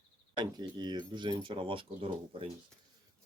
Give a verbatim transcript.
І дуже їм вчора важко дорогу переніс.